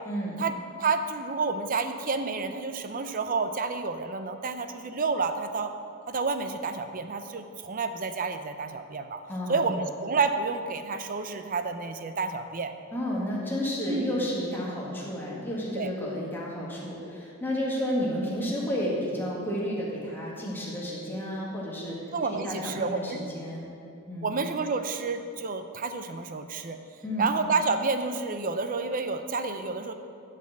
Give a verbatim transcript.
他嗯他就如果我们家一天没人，他就什么时候家里有人了，能带他出去溜了，他到他到外面去大小便，他就从来不在家里在大小便了。所以我们哦。从来不用给他收拾他的那些大小便。哦，那真是又是一大好处哎，又是对对。个狗的一大好处。那就是说你们平时会比较规律地给它进食的时间啊，或者是跟我们一起吃，我们给它打饭的时间，嗯。我们什么时候吃，就它就什么时候吃。然后大嗯。小便就是有的时候因为有家里有的时候